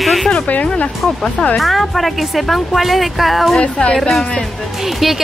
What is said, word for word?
Esto se lo pegan en las copas, ¿sabes? Ah, para que sepan cuál es de cada uno. Exactamente. Qué risa. Y el que